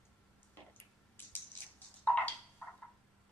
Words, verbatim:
(no speech)